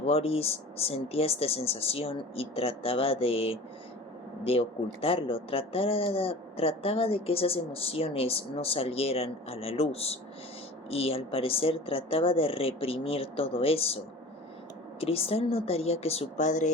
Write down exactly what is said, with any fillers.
Boris sentía esta sensación y trataba de, de ocultarlo, trataba, trataba de que esas emociones no salieran a la luz y al parecer trataba de reprimir todo eso. Cristal notaría que su padre